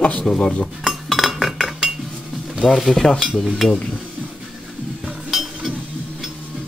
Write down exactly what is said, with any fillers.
Ciasno bardzo. Bardzo ciasno, więc dobrze.